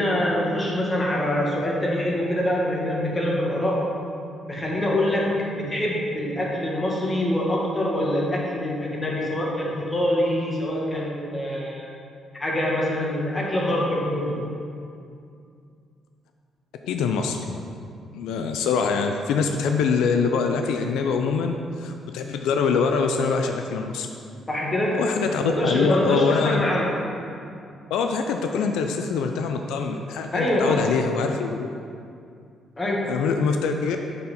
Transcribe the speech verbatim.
نخش مثلًا على سؤال تاني حلو كده بقى بما إننا بنتكلم في الآراء، فخلّيني أقول لك بتحب الأكل المصري وأكتر والّا الأكل الأجنبي، سواء كان إيطالي، سواء كان آه، حاجة مثلًا أكل غربي عمومًا؟ اكيد المصري. ب- صراحه يعني في ناس بتحب ال- اللي بقى الاكل الاجنبي عموما، وتحب تجرب اللي بره، بس انا بعشق الاكل المصري. صح كده؟ هو حاجه ما اتعودنا تقدرش ما عليها، اه تقدرش تستغنى وانا عنه. اه في حاجه بتاكلها انت نفسيتك اللي مرتاحه من الطعم، حاجه انت أيوه متعود صح، عليها وعارف. أيوه. أنا ما افتكر